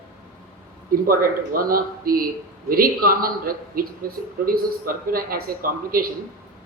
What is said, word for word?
important. One of the very common drug which produces porphyria as a complication